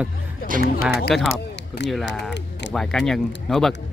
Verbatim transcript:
Pha kết hợp cũng như là một vài cá nhân nổi bật